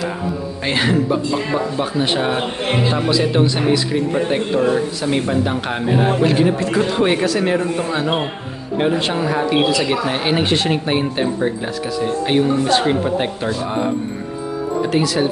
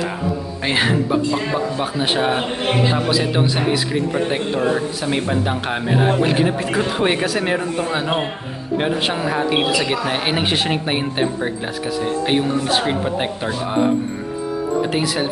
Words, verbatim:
Ayan, bak bak bak bak na siya. Tapos itong sa may screen protector sa may bandang camera. Well, ginapit ko to eh kasi meron tong ano, meron siyang hati dito sa gitna. Eh, nagsishrink na yung tempered glass kasi ay yung screen protector. Um, ito yung self